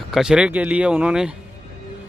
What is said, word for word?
कचरे के लिए उन्होंने